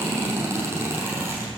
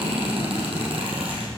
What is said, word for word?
(no speech)